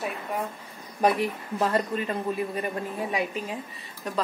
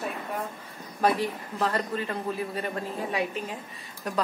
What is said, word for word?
Type का। बाकी बाहर पूरी रंगोली वगैरह बनी है, लाइटिंग है। मैं